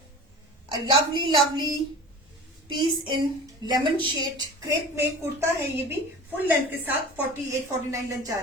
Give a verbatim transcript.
a lovely lovely piece in lemon shade crepe में कुर्ता है, ये भी फुल लेंथ के साथ अड़तालीस उनचास लेंथ जा